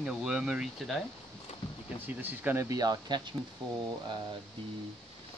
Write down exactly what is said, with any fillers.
A wormery today. You can see this is going to be our catchment for uh, the